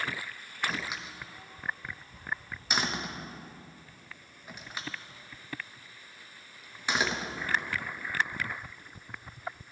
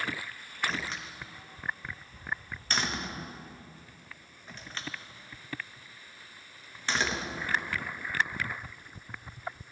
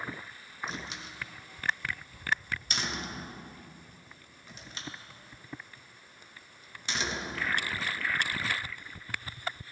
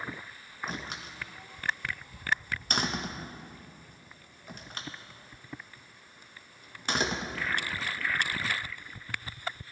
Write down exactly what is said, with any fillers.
(no speech)